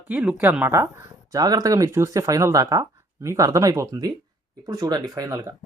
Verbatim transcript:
కి లుక్ అనమాట. జాగ్రత్తగా మీరు చూస్తే ఫైనల్ దాకా మీకు అర్థమైపోతుంది. ఇప్పుడు చూడండి ఫైనల్గా